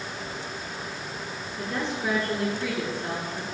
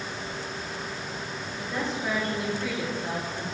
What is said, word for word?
The nest gradually freed itself